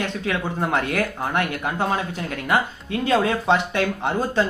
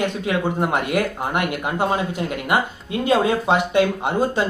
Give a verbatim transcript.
எஸ்எஃப்டில கொடுத்த மாதிரியே. ஆனா இங்க கன்ஃபார்மான ஃபீச்சர்னு கேட்டீங்கன்னா இந்தியாவிலேயே ஃபர்ஸ்ட் டைம் அறுபத்தஞ்சு